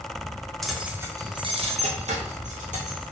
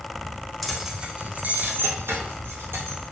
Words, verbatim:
(no speech)